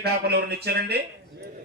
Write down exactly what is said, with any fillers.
జ్ఞాపకాలు ఎవరిని ఇచ్చారండి?